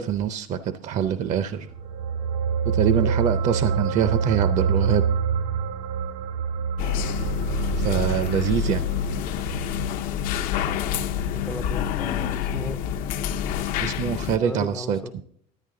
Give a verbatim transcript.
في النص بعد كده اتحل في الآخر. وتقريبا الحلقة التاسعة كان فيها فتحي عبد الوهاب، فلذيذ يعني. اسمه خارج على السيطرة.